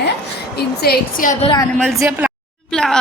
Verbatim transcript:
insects या other animals या प्ला